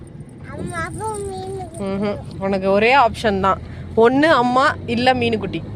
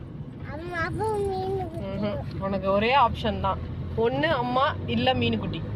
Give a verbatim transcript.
உனக்கு ஒரே ஆப்ஷன் தான், ஒன்று அம்மா இல்லை மீனுக்குட்டி.